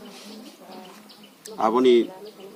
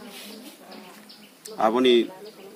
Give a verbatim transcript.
আপনি